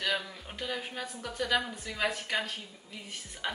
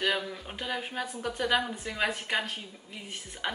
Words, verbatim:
ähm, Unterleibsschmerzen, Gott sei Dank. Und deswegen weiß ich gar nicht, wie, wie sich das